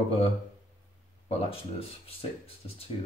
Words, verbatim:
Rubber, well actually there's six, there's two